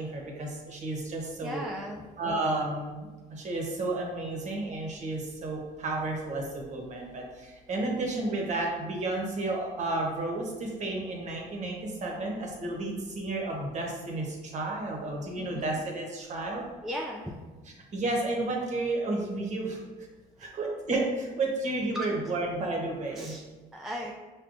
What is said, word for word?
her because she is just so um she is so amazing and she is so powerful as a woman. But in addition with that, Beyonce uh, rose to fame in nineteen ninety-seven as the lead singer of Destiny's Child. Oh, do you know Mm-hmm. Destiny's Child? Yes, and what year oh, you, you what, what year you were born, by the way?